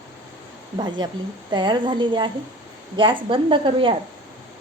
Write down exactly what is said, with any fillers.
भाजी आपली तयार झालेली आहे. गॅस बंद करूयात.